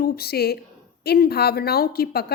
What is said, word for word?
रूप से इन भावनाओं की पकड़